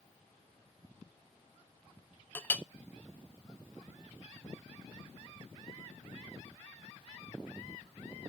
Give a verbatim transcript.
(no speech)